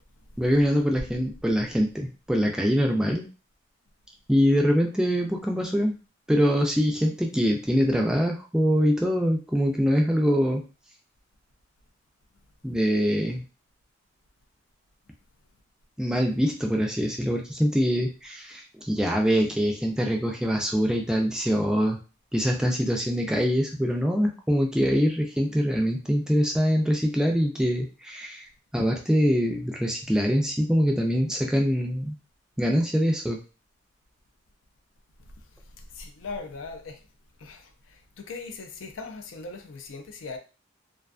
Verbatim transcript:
Va caminando por la gente, por la gente, por la calle normal y de repente buscan basura. Pero sí, gente que tiene trabajo y todo, como que no es algo de mal visto, por así decirlo, porque hay gente que, que ya ve que gente recoge basura y tal, dice, oh, quizás está en situación de calle y eso, pero no, es como que hay re- gente realmente interesada en reciclar y que aparte de reciclar en sí, como que también sacan ganancia de eso. Sí, la verdad es... ¿Tú qué dices? Si estamos haciendo lo suficiente, si hay